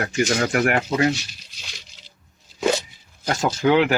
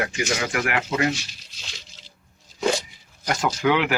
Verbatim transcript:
tizenötezer forint. Ezt a földet